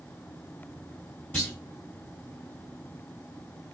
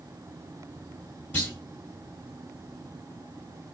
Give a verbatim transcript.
(no speech)